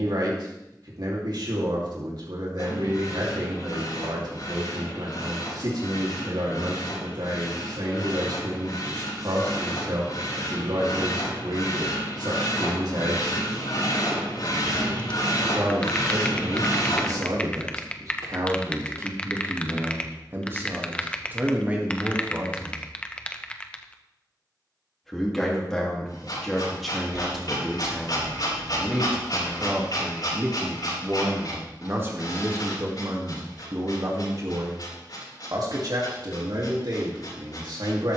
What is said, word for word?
right. You could never be sure afterwards whether there really had been those party people at night, sitting in the light most of the day, saying all those things which part of himself would be likely to breathe such things out. Charlie presently decided that it was cowardly to keep looking now, and besides, it only made him more frightened. Drew gave a bound and jerked the chain out of the beast hanging, and leaped upon the dark thing, licking, whining, and uttering misery dog moans of pure love and joy. Ask a chap to do a noble deed, and in the same breath